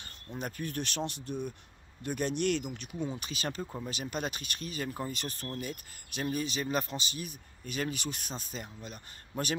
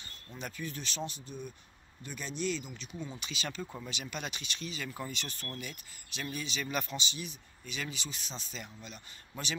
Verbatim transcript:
on a plus de chances de, de gagner, et donc du coup on triche un peu, quoi. Moi j'aime pas la tricherie, j'aime quand les choses sont honnêtes, j'aime la franchise et j'aime les choses sincères, voilà. Moi j'aime